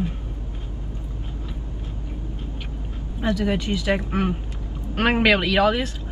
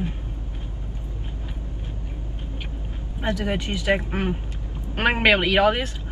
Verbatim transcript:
That's a good cheese steak. Mm. I'm not gonna be able to eat all these.